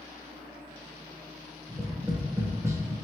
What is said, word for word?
(no speech)